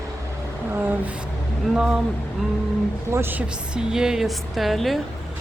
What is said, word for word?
На площі всієї стелі